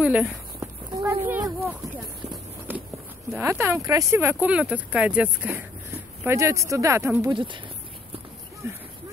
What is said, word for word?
Были. Какие горки? Да, там красивая комната такая детская. Пойдете туда, там будет